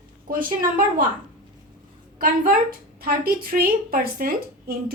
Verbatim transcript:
Question number one. Convert thirty-three percent into